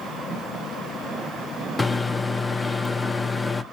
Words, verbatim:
(no speech)